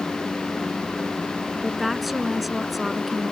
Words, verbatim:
But Baxter Lancelot saw the king